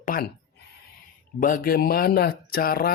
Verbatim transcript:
Bagaimana cara